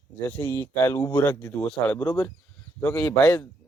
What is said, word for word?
જે છે એ કાલ ઊભું રાખી દીધું ઓસાળે, બરોબર. તો કે એ ભાઈ